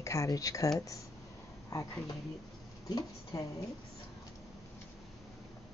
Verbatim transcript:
Cottage Cuts. I created these tags.